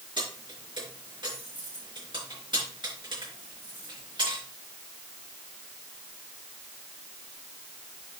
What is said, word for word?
(no speech)